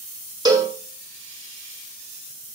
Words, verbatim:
(no speech)